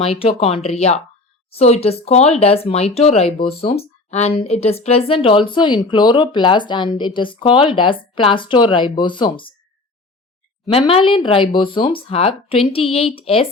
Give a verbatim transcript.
mitochondria. So it is called as mitoribosomes, and it is present also in chloroplast, and it is called as plastoribosomes. Mammalian ribosomes have twenty-eight S